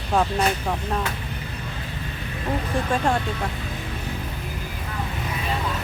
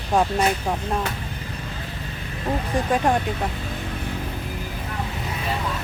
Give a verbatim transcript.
กรอบในกรอบนอกอุ๊ยซื้อกล้วยทอดดีกว่า